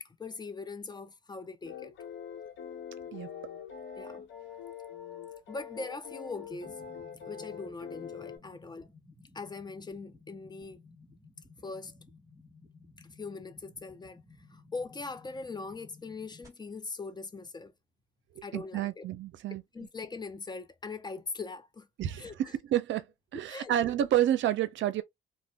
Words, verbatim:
perseverance of how they take it. Yep. Yeah. But there are few okays which I do not enjoy at all. As I mentioned in the first few minutes itself, that okay after a long explanation feels so dismissive. I don't like it. Exactly, It exactly. feels like an insult and a tight slap. As if the person shot your shot your